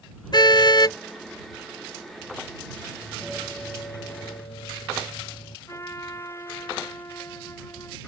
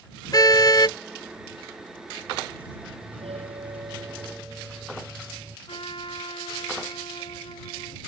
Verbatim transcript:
(no speech)